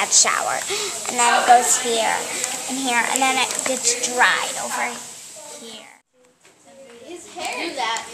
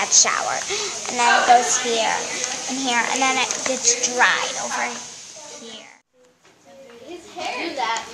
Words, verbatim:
that shower. And then it goes here and here, and then it gets dried over here. His hair. Do that.